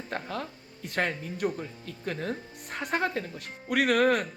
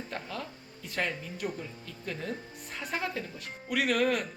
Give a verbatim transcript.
이스라엘 민족을 이끄는 사사가 되는 것입니다. 우리는